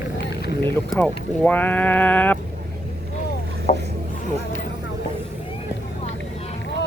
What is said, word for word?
มีลูกเข้าว้าบ